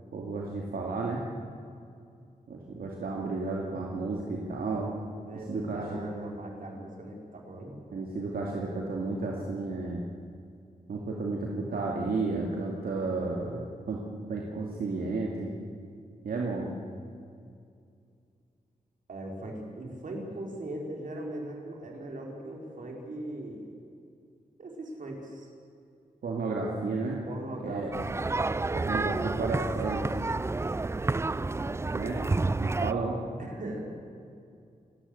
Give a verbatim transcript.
O povo gosta de falar, né? Gosta, gosta de dar uma brisada com a música e tal. M C do Caixeta. M C do Caixeta canta muito assim, é. Não canta muita putaria, canta bem consciente. E é bom. É, o funk, o funk consciente geralmente é melhor do que um funk. Esses funks. Pornografia, né? Pornografia. É, é, é, é, é,